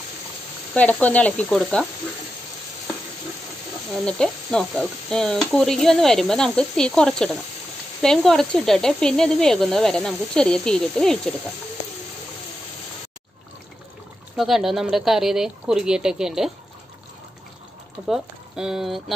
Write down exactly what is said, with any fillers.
അപ്പോൾ ഇടയ്ക്കൊന്ന് ഇളക്കി കൊടുക്കാം. എന്നിട്ട് നോക്കാം. കുറുകി ഒന്ന് വരുമ്പോൾ നമുക്ക് തീ കുറച്ചിടണം. ഫ്ലെയിം കുറച്ചിട്ടിട്ട് പിന്നെ ഇത് വേകുന്നത് വരെ നമുക്ക് ചെറിയ തീയിലിട്ട് വേവിച്ചെടുക്കാം. അപ്പോൾ കണ്ടോ നമ്മുടെ കറി ഇത് കുറുകിയിട്ടൊക്കെ ഉണ്ട്. അപ്പോൾ